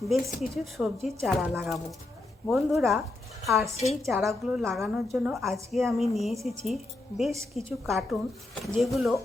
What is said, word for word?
বেশ কিছু সবজির চারা লাগাবো বন্ধুরা। আর সেই চারাগুলো লাগানোর জন্য আজকে আমি নিয়ে এসেছি বেশ কিছু কার্টুন, যেগুলো